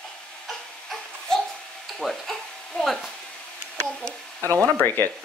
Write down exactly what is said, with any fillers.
What? What? I don't want to break it.